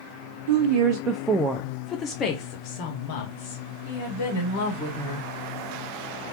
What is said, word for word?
Two years before, for the space of some months, he had been in love with her.